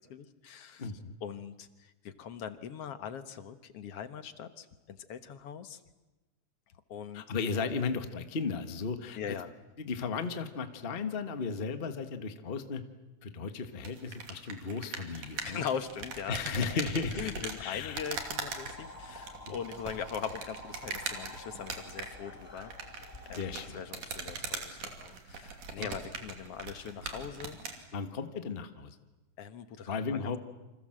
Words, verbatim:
natürlich. Mhm. Und wir kommen dann immer alle zurück in die Heimatstadt, ins Elternhaus und Aber ihr seid immerhin doch drei Kinder. Also, so Ja, als ja. die die Verwandtschaft mag klein sein, aber ihr selber seid ja durchaus 'ne für deutsche Verhältnisse fast schon Großfamilie, ne? Genau, stimmt, ja. Wir sind einige Kinder mäßig und ich muss sagen, wir haben auch 'n ganz gutes Verhältnis zu meinen Geschwistern, bin ich auch sehr froh drüber. Ähm, Sehr das schön. wäre schon sehr, sehr traurig. Ne, aber wir kommen dann immer alle schön nach Hause. Wann kommt ihr denn nach Hause? Ähm, gut, das Freiwilligenhaupt